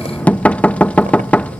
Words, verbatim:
(no speech)